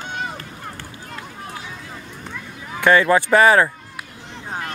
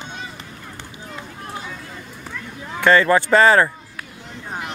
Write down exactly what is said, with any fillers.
Cade, watch batter.